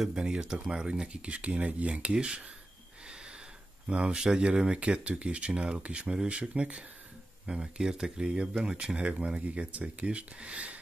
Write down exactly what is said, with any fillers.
Többen írtak már, hogy nekik is kéne egy ilyen kés. Na most egyelőre még kettő kést csinálok ismerősöknek, mert meg kértek régebben, hogy csináljak már nekik egyszer egy kést.